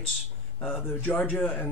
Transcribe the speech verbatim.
Uh, the Georgia and